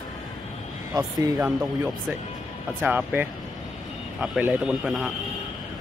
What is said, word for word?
Aussie kan to huyop se. Acha ape. Ape lai to bon pe na.